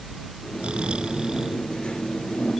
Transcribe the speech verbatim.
(no speech)